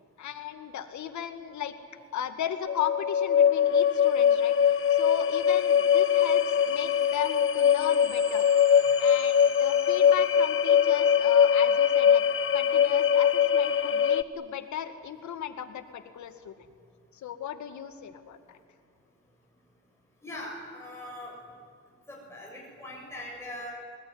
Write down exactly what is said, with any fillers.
And uh, even like uh, there is a competition between each students, right? So even this helps make them to learn better. And the feedback from teachers, uh, as you said, like continuous assessment could lead to better improvement of that particular student. So what do you say about that? Yeah, uh, it's a valid point, and uh,